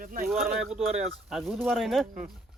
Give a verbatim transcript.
बुधवार नाही बुधवार आहे आज आज बुधवार आहे ना